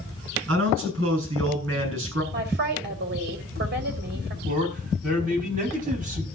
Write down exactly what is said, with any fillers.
I don't suppose the old man described... My fright, I believe, prevented me from... Or there may be negative